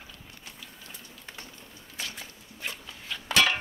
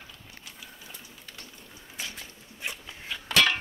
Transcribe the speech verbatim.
(no speech)